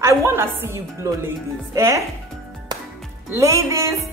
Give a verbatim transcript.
I wanna see you blow, ladies. Eh? Ladies,